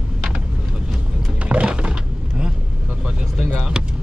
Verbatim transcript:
Să facem stânga.